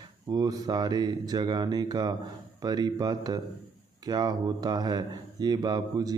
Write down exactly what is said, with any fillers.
वो सारे जगाने का परिपथ क्या होता है? ये बापूजी